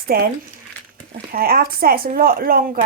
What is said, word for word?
then. Okay, I have to say it's a lot longer